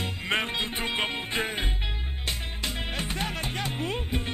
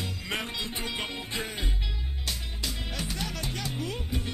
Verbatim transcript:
Mère Toutou Kamouké.